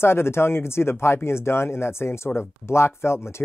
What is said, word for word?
Side of the tongue, you can see the piping is done in that same sort of black felt material.